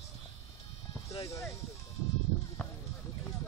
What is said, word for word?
try करना